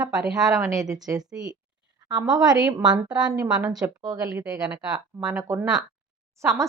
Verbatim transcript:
పరిహారం అనేది చేసి, అమ్మవారి మంత్రాన్ని మనం చెప్పుకోగలిగితే గనక మనకున్న సమస్య